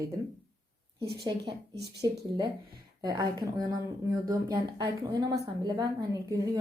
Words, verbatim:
Hiçbir şey hiçbir şekilde erken uyanamıyordum. Yani erken uyanamasam bile ben hani günü